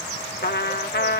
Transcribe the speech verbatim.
Bye.